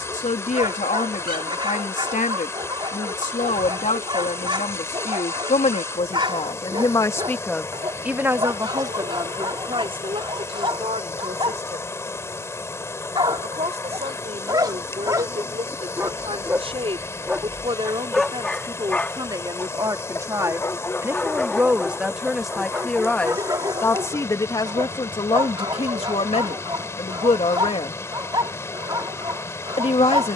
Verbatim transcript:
so dear to Armageddon, fighting standard, moved slow and doubtful and in numbers few. Dominic was he called, and him I speak of, even as of the husbandman whom Christ elected to his garden to assist him. Across the sunny meadows where it is lifted sometimes in shade, which for their own defence people with cunning and with art contrive, and if one rose thou turnest thy clear eyes, thou'lt see that it has reference alone to kings who are many, and the good are rare. And he riseth